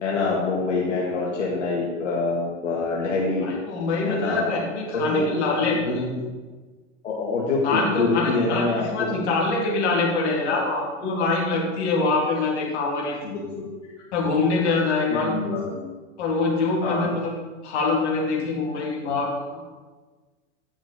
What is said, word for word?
है ना? मुंबई, बैंगलोर, चेन्नई अ, ब दिल्ली, भाई मुंबई है में तो ना? यार रहने तो खाने के लाले हैं भाई। औ और जो खाने तो खाने खूबसूरती है ना, जाने के बाद उस निकालने के भी लाले पड़े हैं यार। वहाँ पे जो लाइन लगती है वहां पे मैं देखा अमरीन। बिल्कुल, मैं घूमने गया था एक बार। बिल्कुल, हाँ, और वो जो मैंने हाँ। मतलब हालत मैंने देखी मुंबई की, बाप रे बाप।